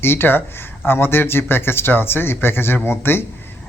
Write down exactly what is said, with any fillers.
এইটা আমাদের যে প্যাকেজটা আছে এই প্যাকেজের মধ্যেই